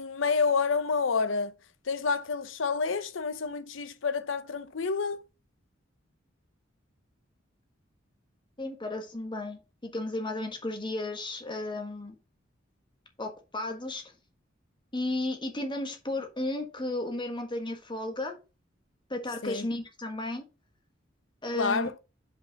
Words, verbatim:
meia hora, uma hora. Tens lá aqueles chalés, também são muito giros para estar tranquila. Sim, parece-me bem. Ficamos aí mais ou menos com os dias hum, ocupados e, e tentamos pôr um que o meu irmão tenha folga, para estar com as Sim, meninas também. Hum, claro.